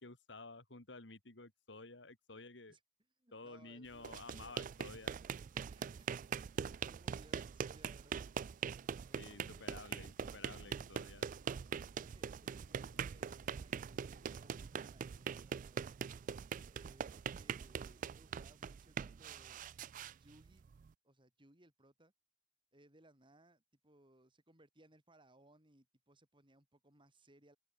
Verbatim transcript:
que usaba junto al mítico Exodia. Exodia que todo no, niño es... amaba Exodia. Sí, insuperable, insuperable Exodia. Yugi, o sea, Yugi el prota. Eh, de la nada, tipo, se convertía en el faraón y tipo se ponía un poco más seria